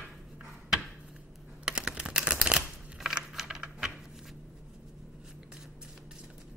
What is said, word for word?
(no speech)